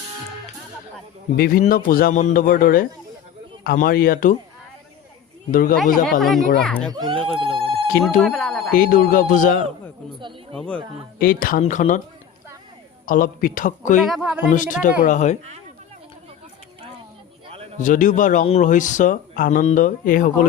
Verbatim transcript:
বিভিন্ন পূজা মণ্ডপৰ দৰে আমাৰ ইয়াতো দুৰ্গা পূজা পালন কৰা হয়। কিন্তু এই দুৰ্গা পূজা এই থানখনত অলপ পৃথককৈ অনুষ্ঠিত কৰা হয়। যদিও বা ৰং ৰহস্য আনন্দ এই সকলো